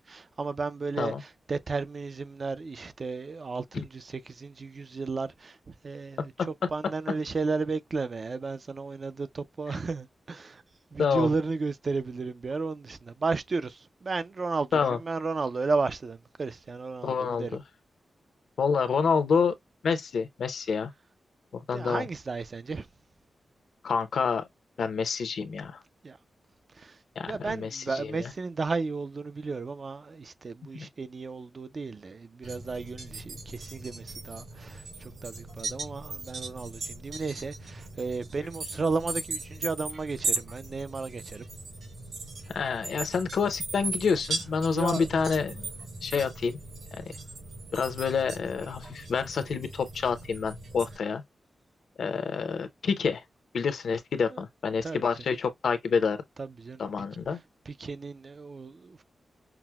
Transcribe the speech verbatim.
Ama ben böyle Tamam. determinizmler işte altıncı. sekizinci yüzyıllar, e, çok benden öyle şeyler bekleme ya. Ben sana oynadığı topu Tamam. videolarını gösterebilirim bir ara, onun dışında. Başlıyoruz. Ben Ronaldo'cuyum. Tamam. Ben Ronaldo öyle başladım. Cristiano Ronaldo derim. Ronaldo. Vallahi Ronaldo, Messi. Messi ya. Oradan Ya devam. hangisi daha iyi sence? Kanka ben Messi'ciyim ya. Ya Yani ya ben ben ben Messi'ciyim ya. Messi'nin daha iyi olduğunu biliyorum ama işte bu iş en iyi olduğu değil de biraz daha gönül işi. Kesinlikle Messi daha çok daha büyük bir adam ama ben Ronaldo'cuyum diyeyim. Neyse, e, benim o sıralamadaki üçüncü adamıma geçerim ben. Neymar'a geçerim. He, ya sen klasikten gidiyorsun. Ben o zaman Ya bir tane şey atayım. Yani biraz böyle e, hafif versatil bir topçu atayım ben ortaya. E, Pique. Bilirsin, eski defan. Ben eski tabii ki Barça'yı çok takip ederdim tabii canım, Pique zamanında. Pique'nin o